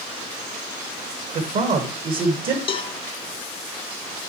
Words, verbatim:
The frog is a dip.